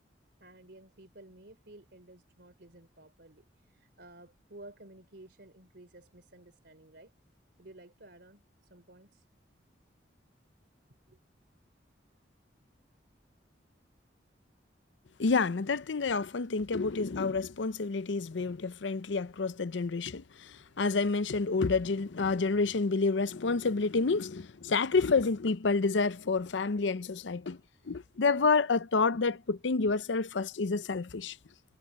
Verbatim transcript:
And young people may feel elders do not listen properly. Uh, poor communication increases misunderstanding, right? Would you like to add on some points? Yeah, another thing I often think about is how responsibility is viewed differently across the generation. As I mentioned, older gen- uh, generation believe responsibility means sacrificing people desire for family and society. They were a thought that putting yourself first is a selfish.